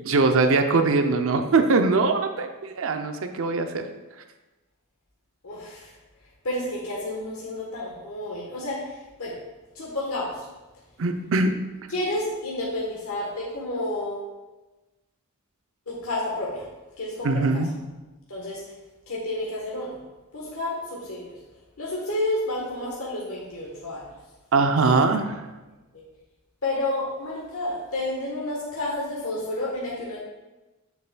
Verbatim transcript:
Yo salía corriendo, ¿no? No, no tengo idea, no sé qué voy a hacer. Uf, pero es que, ¿qué hace uno siendo tan joven? O sea, bueno, supongamos, ¿quieres independizarte como tu casa propia? ¿Quieres comprar Ujú. casa? Entonces, ¿qué tiene que hacer uno? Buscar subsidios. Los subsidios van como hasta los veintiocho años, Ajá. ¿sí? Sí. Pero, marica, te venden unas cajas de fósforo en las que uno